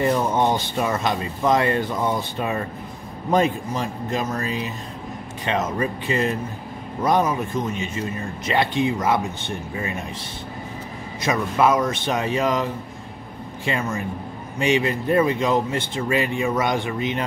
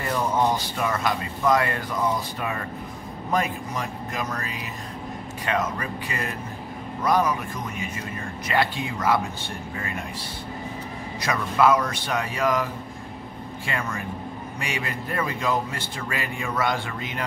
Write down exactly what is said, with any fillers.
All-Star, Javi Baez, All-Star, Mike Montgomery, Cal Ripken, Ronald Acuna Junior, Jackie Robinson, very nice. Trevor Bauer, Cy Young, Cameron Maven, there we go, Mister Randy Arozarena.